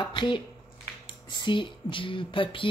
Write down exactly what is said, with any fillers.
Après, c'est du papier